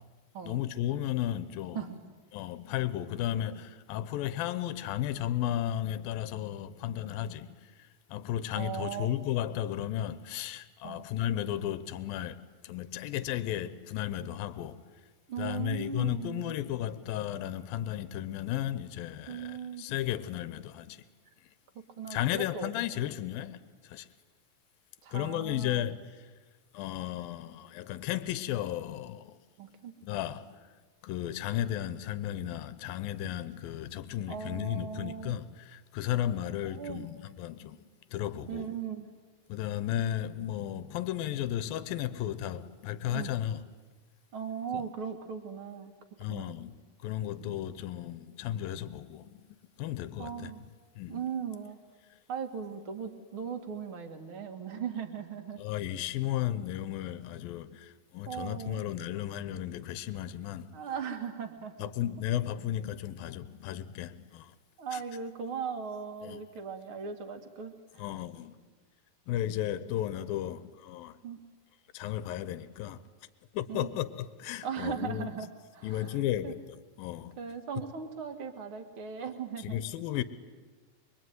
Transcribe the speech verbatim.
너무 어. 좋으면은 좀 어, 팔고 그다음에 앞으로 향후 장의 전망에 따라서 판단을 하지. 앞으로 장이 더 좋을 것 어. 같다 그러면 아, 분할 매도도 정말 정말 짧게 짧게 분할 매도하고 그다음에 이거는 음. 끝물일 것 같다라는 판단이 들면은 이제 음. 세게 분할 매도하지. 그렇구나. 장에 대한 그것도 판단이 제일 중요해, 사실. 그런 거는 장. 이제 어 약간 어, 캠. 캠피셔가 그 장에 대한 설명이나 장에 대한 그 적중률이 굉장히 어. 높으니까 그 사람 말을 좀 음. 한번 좀 들어보고 음. 그다음에 뭐 펀드 매니저들 십삼 에프 다 음. 발표하잖아. 어, 그러, 그러구나. 그렇구나. 어 그런 것도 좀 참조해서 보고 그러면 될 것 같아. 어. 음. 음. 아이고, 너무, 너무 도움이 많이 됐네, 오늘. 아, 이 심오한 내용을 아주 어, 전화 어. 통화로 날름하려는 게 괘씸하지만 바쁜 내가 바쁘니까 좀 봐줘 봐줄게. 아이고, 고마워. 이렇게 많이 알려줘가지고. 어, 어. 그래 이제 또 나도 어, 장을 봐야 되니까 응. 어, 이만, 이만 줄여야겠다. 어, 그래, 성, 성투하길 바랄게. 지금 수급이